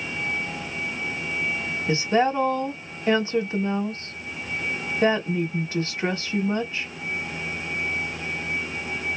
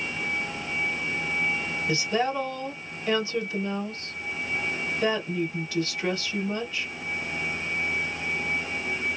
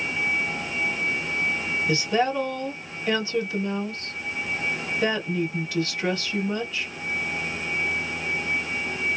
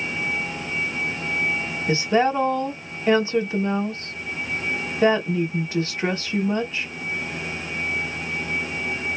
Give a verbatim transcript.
"Is that all?" answered the mouse. "That needn't distress you much."